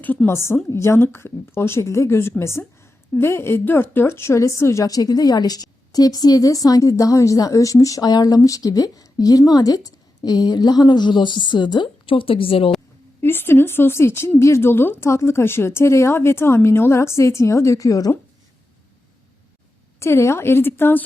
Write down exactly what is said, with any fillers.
tutmasın, yanık o şekilde gözükmesin ve dört dört şöyle sığacak şekilde yerleştir. Tepsiye de sanki daha önceden ölçmüş, ayarlamış gibi yirmi adet e, lahana rulosu sığdı. Çok da güzel oldu. Üstünün sosu için bir dolu tatlı kaşığı tereyağı ve tahmini olarak zeytinyağı döküyorum. Tereyağı eridikten sonra